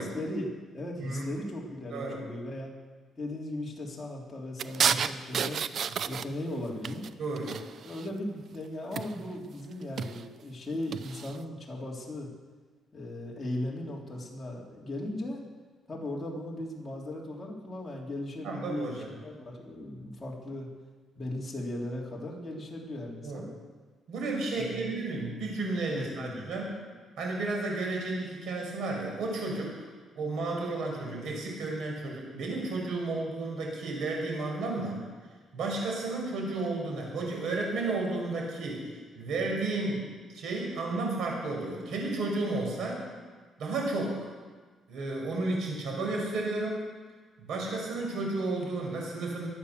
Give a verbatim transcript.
hisleri, evet hisleri çok ilerlemiş evet. oluyor veya dediğiniz gibi işte sanatta vesaire yeteneği olabilir. Doğru. Öyle bir denge ama bu bizim yani şey insanın çabası, e, eylemi noktasına gelince tabii orada bunu biz mazeret olarak kullanmayan gelişebiliyor. Farklı belli seviyelere kadar gelişebiliyor yani insan. Buraya bir şey ekleyebilir miyim? Bir cümleyle sadece. Hani biraz da geleceğin hikayesi var ya, o çocuk, o mağdur olan çocuk, eksik görünen çocuk, benim çocuğum olduğundaki verdiğim anlamla başkasının çocuğu olduğunda, hoca, öğretmen olduğundaki verdiğim şey anlam farklı oluyor. Kendi çocuğum olsa daha çok e, onun için çaba gösteriyorum. Başkasının çocuğu olduğunda sınıfın